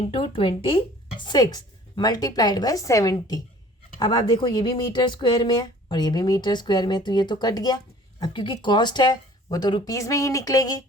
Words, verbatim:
Into twenty six multiplied by seventy. अब आप देखो ये भी मीटर स्क्वायर में है और ये भी मीटर स्क्वायर में है, तो ये तो कट गया। अब क्योंकि कॉस्ट है वो तो रुपीज़ में ही निकलेगी,